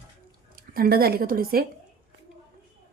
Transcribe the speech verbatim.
थंड झाली का थोडेसे